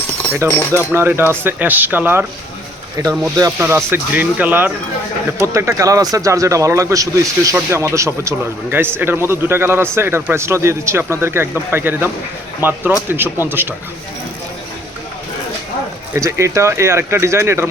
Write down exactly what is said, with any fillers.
এটার মধ্যে আপনার এটা আছে অ্যাশ কালার, এটার মধ্যে আপনার আছে গ্রিন কালার, প্রত্যেকটা কালার আছে, যার যেটা ভালো লাগবে শুধু স্ক্রিনশট দিয়ে আমাদের শপে চলে আসবেন গাইস। এটার মধ্যে দুটা কালার আছে, এটার প্রাইসটাও দিয়ে দিচ্ছি আপনাদেরকে একদম পাইকারি দাম মাত্র তিনশো পঞ্চাশ টাকা। এই যে এটা এই আরেকটা ডিজাইন, এটার